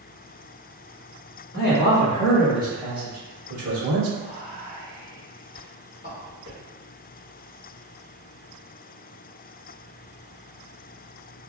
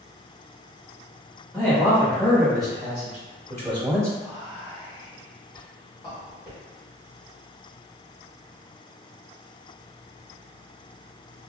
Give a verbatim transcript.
I have often heard of this passage, which was once wide open.